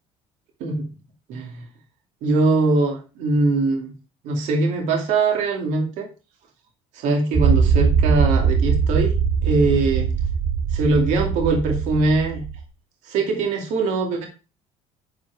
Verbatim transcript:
Yo mm, no sé qué me pasa realmente. Sabes que cuando cerca de aquí estoy, eh, se bloquea un poco el perfume. Sé que tienes uno,